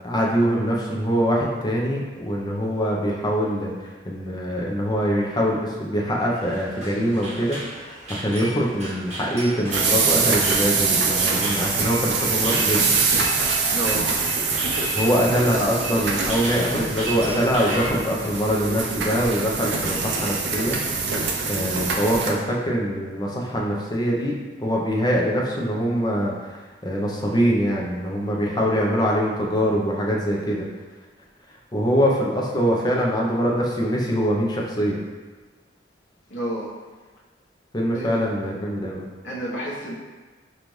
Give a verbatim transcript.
قعد يوهم نفسه ان هو واحد تاني، وان هو بيحاول ان ان هو بيحاول بس بيحقق في جريمه وكده عشان يخرج من حقيقه ان مراته قتلت ولاده، عشان هو كان شايف مراته هو قتلها اصلا او لا يقتل ولاده، هو قتلها ويدخل في اصل المرض النفسي ده ويدخل في مصحه نفسيه. فهو كان فاكر ان المصحه النفسيه دي هو بيهيأ لنفسه ان هم نصابين، يعني ان هم بيحاولوا يعملوا عليهم تجارب وحاجات زي كده، وهو في الاصل هو فعلا عنده مرض نفسي ونسي هو مين شخصيا. اه فيلم فعلا جامد قوي. انا بحس